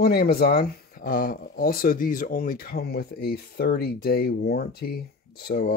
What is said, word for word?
On Amazon. Uh, also, these only come with a thirty day warranty. So